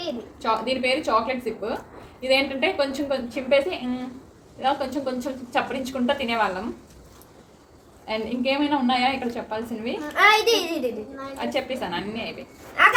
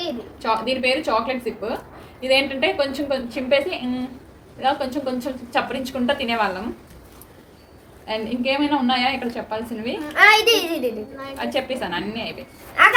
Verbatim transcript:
దీని పేరు chocolate SIP. ఇదేంటంటే కొంచెం కొంచెం చింపేసి ఇలా కొంచెం కొంచెం చప్పరించుకుంటూ తినేవాళ్ళం. అండ్ ఇంకేమైనా ఉన్నాయా ఇక్కడ చెప్పాల్సినవి? అది చెప్పేసాను, అన్నీ అయిపోయి.